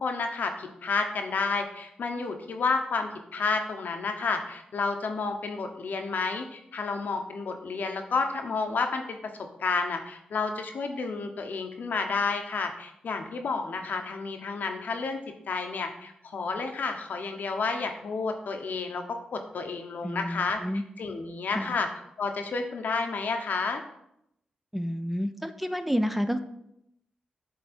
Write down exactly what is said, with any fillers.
คนนะคะผิดพลาดกันได้มันอยู่ที่ว่าความผิดพลาดตรงนั้นนะคะเราจะมองเป็นบทเรียนไหมถ้าเรามองเป็นบทเรียนแล้วก็ถ้ามองว่ามันเป็นประสบการณ์อ่ะเราจะช่วยดึงตัวเองขึ้นมาได้ค่ะอย่างที่บอกนะคะทั้งนี้ทั้งนั้นถ้าเรื่องจิตใจเนี่ยขอเลยค่ะขออย่างเดียวว่าอย่าโทษตัวเองแล้วก็กดตัวเองลงอืนะคะมสิ่งนี้อะค่ะค่ะพอจะช่วยคุณได้ไหมอะคะ อืมก็คิดว่าดีนะคะก็